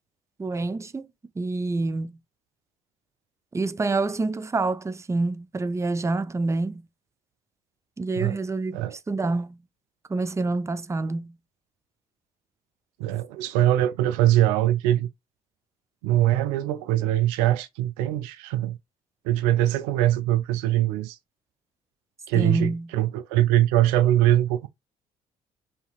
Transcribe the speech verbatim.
fluente e, e o espanhol eu sinto falta, assim, para viajar também. E aí eu Ah, resolvi é, estudar. Comecei no ano passado. é, o espanhol, eu lembro quando eu fazia aula que ele não é a mesma coisa, né? A gente acha que entende. Eu tive até essa conversa com o meu professor de inglês, que a gente, Sim. que eu, eu falei para ele que eu achava o inglês um pouco